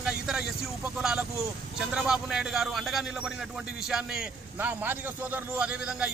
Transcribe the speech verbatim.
ఇతర ఎస్సీ ఉపకులాలకు చంద్రబాబు నాయుడు గారు అండగా నిలబడినటువంటి విషయాన్ని నా మాదిగ సోదరులు అదేవిధంగా